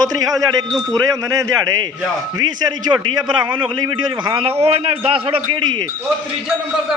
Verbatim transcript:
तरीका दिहाड़े एक पूरे होंगे ने दिहाड़े भी सारी झोटी है भरावां नूं अगली वीडियो च विखाण दा। ओह इन्हां दस छोड़ो केड़ी है।